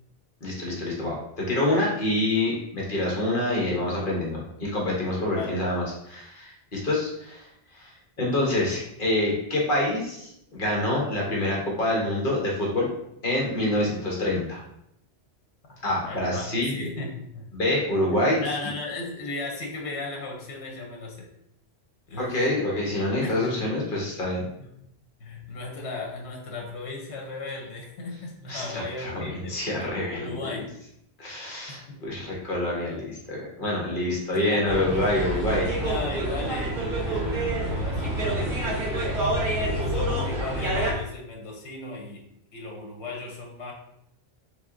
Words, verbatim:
Listo, listo, listo, va. Te tiro una y me tiras una y ahí vamos aprendiendo. Y competimos por ver quién Vale. sabe más. ¿Listos? Entonces, eh, ¿qué país ganó la primera Copa del Mundo de fútbol en mil novecientos treinta? A, Es Brasil, fácil. B, Uruguay. No, no, no. es- ya sí que me dan las opciones, ya me lo sé. Ok, ok, si no necesitas opciones, pues está bien. Nuestra, nuestra provincia rebelde. No, La voy a decir provincia Uruguay. rebeldes. Uy, fue colonialista. Bueno, listo, bien, Uruguay, Uruguay. No, igual es, pero que siguen haciendo esto ahora y en el futuro, y prácticamente además yo soy mendocino y, y los uruguayos son más